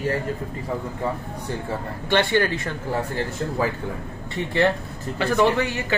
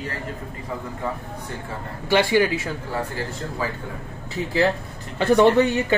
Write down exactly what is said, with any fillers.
ये ये fifty thousand का सेल कर रहे हैं। Glacier addition, classic edition white colour. ठीक है, अच्छा दाऊद भाई ये